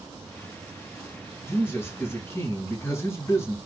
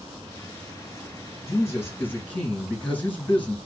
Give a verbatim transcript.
Jesus is a king because his business